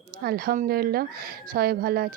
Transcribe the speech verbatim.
আলহামদুলিল্লাহ সবাই ভালো আছে।